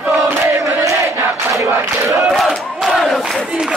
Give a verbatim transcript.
Come vedere, pari